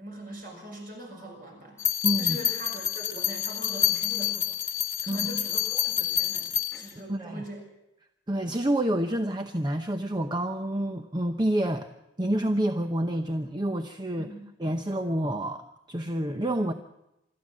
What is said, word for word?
我们可能小时候是真的很好的玩伴，嗯、就是因为他的在国内他过得很舒服的生活，可能就觉得多了的这些感觉，其实不会这样。对，其实我有一阵子还挺难受，就是我刚嗯毕业，研究生毕业回国那一阵子，因为我去联系了我就是认为